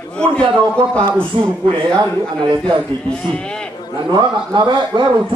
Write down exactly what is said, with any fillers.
Fundi anaokota ushuru kule, yani analetea K B C. Na naona na wewe